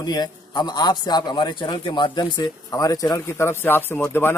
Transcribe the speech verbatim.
है। हम आपसे आप हमारे चैनल के माध्यम से हमारे चैनल की तरफ से आपसे मुद्दबाना